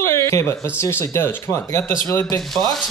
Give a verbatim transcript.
Okay, but, but seriously, Doge, come on. I got this really big box.